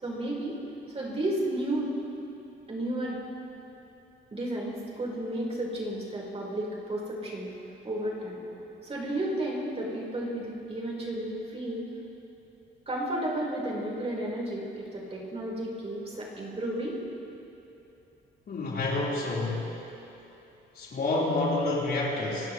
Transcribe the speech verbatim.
So maybe so these new newer designs could make a change that public perception over time. So do you think the people will eventually feel comfortable with the nuclear energy if the technology keeps uh, improving? Hmm, I hope so. Small modular reactors